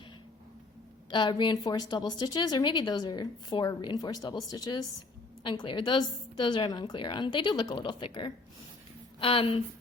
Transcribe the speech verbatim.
uh, reinforced double stitches, or maybe those are four reinforced double stitches. Unclear. Those those are I'm unclear on. They do look a little thicker. Um,